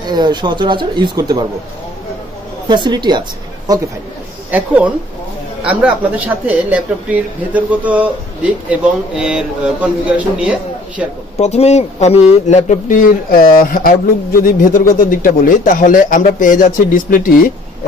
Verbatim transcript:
সচরাচর ইউজ করতে পারবো, ফ্যাসিলিটি আছে। Okay fine. এখন আমরা আপনাদের সাথে ল্যাপটপটির ভেতরগত দিক এবং এর কনফিগারেশন নিয়ে শেয়ার করব। প্রথমেই আমি ল্যাপটপটির আউটলুক যদি ভেতরগত দিকটা বলি, তাহলে আমরা পেয়ে যাচ্ছি ডিসপ্লেটি